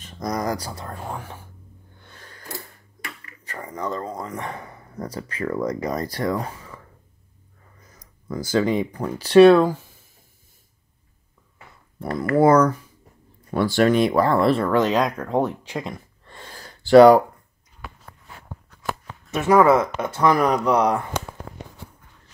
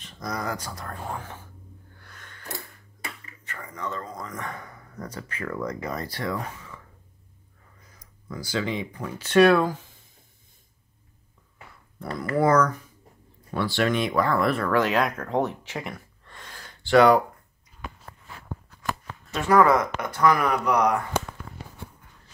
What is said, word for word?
Uh, that's not the right one. Try another one. That's a pure lead guy too. one seventy-eight point two. One more. one seventy-eight. Wow, those are really accurate. Holy chicken. So, there's not a, a ton of uh,